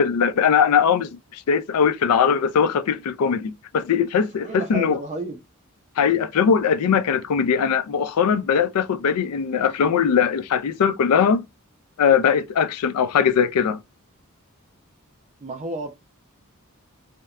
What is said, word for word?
في ال... انا انا اه مش مش دايس قوي في العربي، بس هو خطير في الكوميدي. بس تحس ايوه تحس ايوه انه رهيب. حقيقي افلامه القديمه كانت كوميدي. انا مؤخرا بدات اخد بالي ان افلامه ال- الحديثه كلها آه، بقت اكشن او حاجه زي كده. ما هو